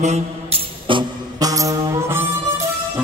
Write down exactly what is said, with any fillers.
Mm-hmm.